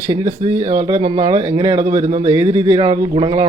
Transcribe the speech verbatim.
ശനിയുടെ സ്ഥിതി വളരെ നന്നാണ്. എങ്ങനെയാണത് വരുന്നത്, ഏത് രീതിയിലാണ് ഗുണങ്ങളാണ്